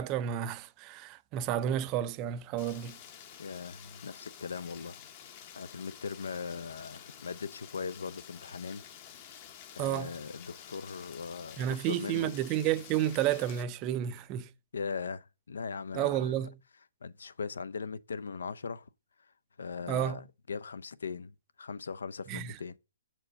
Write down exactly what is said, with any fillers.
الدكاترة ما ما ساعدونيش خالص يعني في الحوارات دي. يا نفس الكلام والله. انا في الميد ترم ما اديتش كويس برضه في امتحانين. اه آه، الدكتور آه، انا في مطلوب في مني. مادتين جايب فيهم ثلاثة من عشرين يعني. يا لا يا عم اه انا والله. ما اديتش كويس، عندنا ميد ترم من عشرة، اه فجاب خمستين، خمسة وخمسة في مادتين.